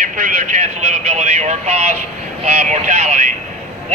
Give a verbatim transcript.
Improve their chance of livability or cause uh, mortality.